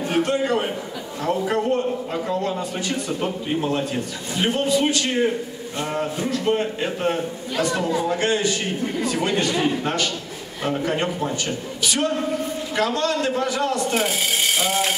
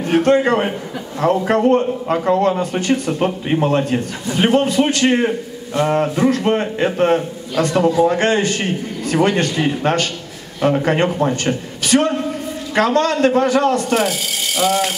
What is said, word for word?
Так говорит. А у кого, а кого она случится, тот и молодец. В любом случае, э, дружба – это основополагающий сегодняшний наш э, конек матча. Все? Команды, пожалуйста. Э,